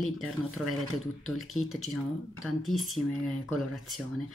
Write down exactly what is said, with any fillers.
All'interno troverete tutto il kit, ci sono tantissime colorazioni.